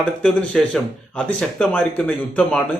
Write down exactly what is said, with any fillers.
നടത്തിയതിനു ശേഷം അതിശക്തമായിരിക്കുന്ന യുദ്ധമാണ്